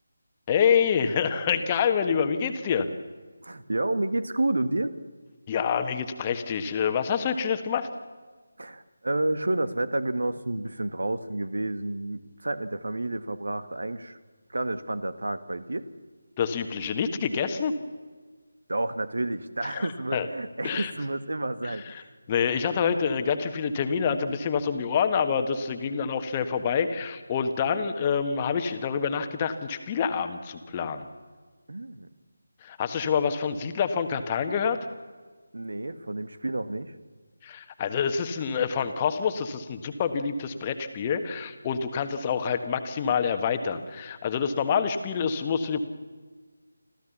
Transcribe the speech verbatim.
Hey, Karl, mein Lieber, wie geht's dir? Ja, mir geht's gut. Und dir? Ja, mir geht's prächtig. Äh, Was hast du heute Schönes gemacht? Äh, schön das Wetter genossen, ein bisschen draußen gewesen, Zeit mit der Familie verbracht. Eigentlich ganz entspannter Tag bei dir. Das Übliche, nichts gegessen? Doch, natürlich. Das muss, Essen muss immer sein. Nee, ich hatte heute ganz schön viele Termine, hatte ein bisschen was um die Ohren, aber das ging dann auch schnell vorbei. Und dann ähm, habe ich darüber nachgedacht, einen Spieleabend zu planen. Hm. Hast du schon mal was von Siedler von Catan gehört? Nee, von dem Spiel noch nicht. Also es ist ein, äh, von Cosmos, das ist ein super beliebtes Brettspiel und du kannst es auch halt maximal erweitern. Also das normale Spiel ist, musst du dir